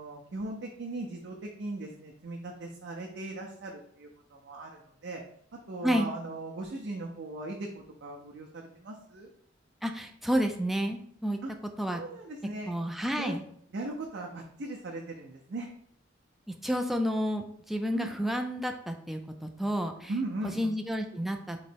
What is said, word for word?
と、基本的に自動的にですね、積み立てされていらっしゃるっていうこともあるので、あとはい。は、あの、ご主人の方は、イデコとかご利用されてます？あ、そうですね。そういっあ、たことはそうなんです結構ね。やるはい。やることはばっちりされてるんですね。一応その、自分が不安だったっていうことと、うんうんう個人ん。事業主になった